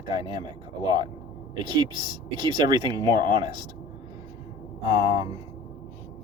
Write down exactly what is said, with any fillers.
dynamic a lot. It keeps it keeps everything more honest. Um,